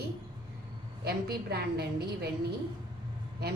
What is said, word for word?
MP brand అండి ఇవన్నీ.